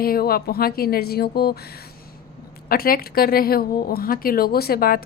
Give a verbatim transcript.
रहे हो, आप वहाँ की एनर्जियों को अट्रैक्ट कर रहे हो, वहाँ के लोगों से बात